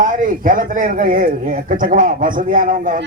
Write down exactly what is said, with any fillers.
மாதிரி சேலத்துல இருக்க எக்கச்சக்கமா வசதியானவங்க